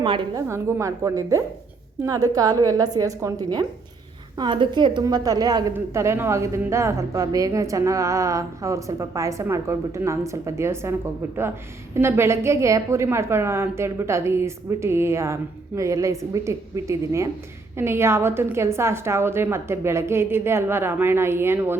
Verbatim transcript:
ಮಾಡಿಲ್ಲ, ನನಗೂ ಮಾಡ್ಕೊಂಡಿದ್ದೆ. ಅದಕ್ಕೆ ಹಾಲು ಎಲ್ಲ ಸೇರಿಸ್ಕೊತೀನಿ. ಅದಕ್ಕೆ ತುಂಬ ತಲೆ ಆಗಿದ್ ತಲೆನೋವಾಗಿದ್ದರಿಂದ ಸ್ವಲ್ಪ ಬೇಗ ಚೆನ್ನಾಗಿ ಅವ್ರಿಗೆ ಸ್ವಲ್ಪ ಪಾಯಸ ಮಾಡ್ಕೊಟ್ಬಿಟ್ಟು ನಾನು ಸ್ವಲ್ಪ ದೇವಸ್ಥಾನಕ್ಕೆ ಹೋಗ್ಬಿಟ್ಟು ಇನ್ನು ಬೆಳಗ್ಗೆಗೆ ಪೂರಿ ಮಾಡ್ಕೊಳ್ಳೋಣ ಅಂತೇಳ್ಬಿಟ್ಟು ಅದು ಇಸ್ಬಿಟ್ಟು ಎಲ್ಲ ಇಸ್ಬಿಟ್ಟು ಇಟ್ಬಿಟ್ಟಿದ್ದೀನಿ. ಇನ್ನು ಯಾವತ್ತಿನ ಕೆಲಸ ಅಷ್ಟಾಗೋದ್ರೆ ಮತ್ತೆ ಬೆಳಗ್ಗೆ ಇದ್ದಿದ್ದೆ ಅಲ್ವಾ ರಾಮಾಯಣ, ಏನು ಒಂದು